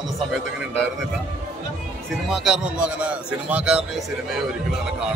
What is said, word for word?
സമയത്ത് അങ്ങനെ ഉണ്ടായിരുന്നില്ല. സിനിമാക്കാരനൊന്നും അങ്ങനെ സിനിമാക്കാരനെയും സിനിമയും ഒരിക്കലും അങ്ങനെ കാണും